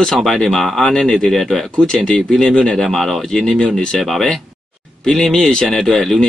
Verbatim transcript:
ဆောင်ပိုင်းတွေမှာအားနည်းနေသေးတဲ့အတွက်အခုချိန်ထိဘီလင်းမြို့နယ်ထဲမှာတော့ရင်းနှီးမြှုပ်နှံနေဆဲပါပဲဘီလင်းမြေရှမ်းတဲ့အတွက်လူနေ